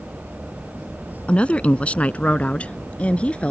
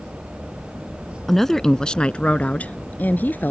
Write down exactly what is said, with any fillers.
Another English knight rode out, and he felt